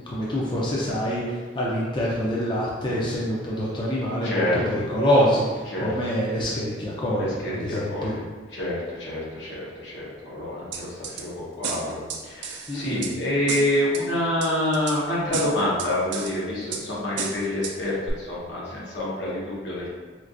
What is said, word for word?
come tu forse sai, all'interno del latte, essendo un prodotto animale, certo, molto pericolosi, certo, come l'Escherichia coli. L'Escherichia coli, certo, certo, certo, certo. Allora, anche lo Stafylococcus. Sì, e una, un'altra domanda, voglio dire, visto insomma che sei l'esperto, insomma, senza ombra di dubbio del